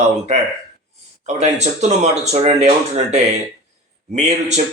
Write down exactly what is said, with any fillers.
ఉంటాడు. కాబట్టి ఆయన చెప్తున్న మాట చూడండి, ఏమంటున్నంటే మీరు చెప్